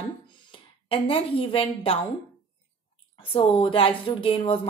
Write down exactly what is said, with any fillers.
and then he went down. So the altitude gain was